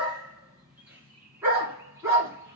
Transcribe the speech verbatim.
(no speech)